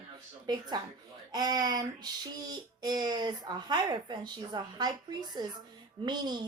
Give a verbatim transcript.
big time. And she is a Hierophant. She's a high priestess, meaning